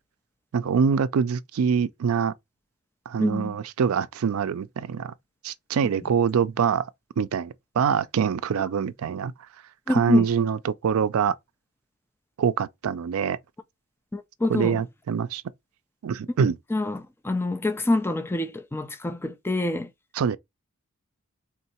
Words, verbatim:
なんか音楽好きな、あうん。の、人が集まるみたいな、ちっちゃいレコードバーみたいな、バー兼クラブみたいなはいはい。感じのところが多かったので、なるほど。ここでやってました。うんうん。じゃあ、あの、お客さんとの距離とも近くて、そうです。